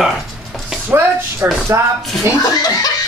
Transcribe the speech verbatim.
Switch or stop.